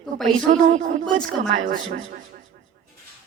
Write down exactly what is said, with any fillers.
તો પૈસો તો હું ખૂબ જ કમાયો છું,